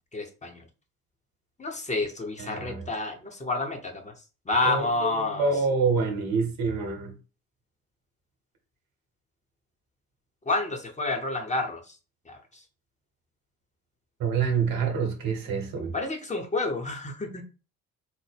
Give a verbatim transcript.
que el español. No sé, su bizarreta, no sé, guardameta capaz. ¡Vamos! Oh, buenísima. ¿Cuándo se juega el Roland Garros? Ya ves. Roland Garros, ¿qué es eso? Parece que es un juego.